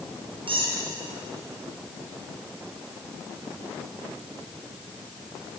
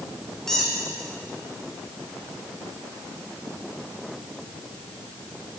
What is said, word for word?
(no speech)